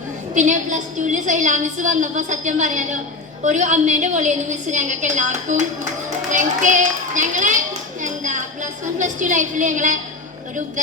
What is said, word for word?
പിന്നെ പ്ലസ് ടൂവിൽ സഹില മിസ് വന്നപ്പോൾ സത്യം പറയാലോ ഒരു അമ്മേൻ്റെ പോലെയായിരുന്നു മിസ് ഞങ്ങൾക്ക് എല്ലാവർക്കും. ഞങ്ങൾക്ക് ഞങ്ങളെ എന്താ പ്ലസ് വൺ പ്ലസ് ടു ലൈഫിൽ ഞങ്ങളെ ഒരു